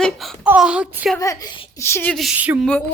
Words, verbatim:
Ah ya ben ikinci düşüşüm bu.